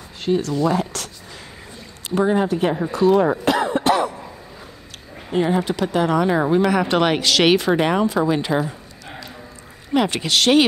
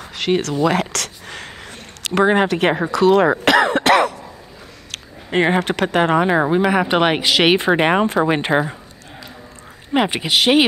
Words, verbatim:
She is wet. We're gonna have to get her cooler. You're gonna have to put that on her. We might have to like shave her down for winter. We might have to get shaved.